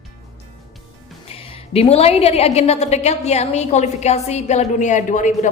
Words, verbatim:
Dimulai dari agenda terdekat yakni kualifikasi Piala Dunia dua ribu delapan belas